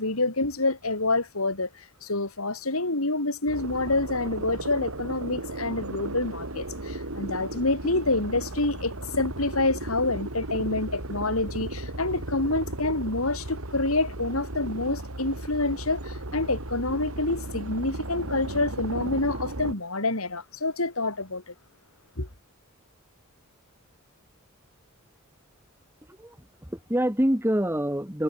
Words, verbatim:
video games will evolve further, so fostering new business models and virtual economics and global markets. And ultimately, the industry exemplifies how entertainment, technology, and commerce can merge to create one of the most influential and economically significant cultural phenomena of the modern era. So, what's your thought about it? Yeah, I think uh, the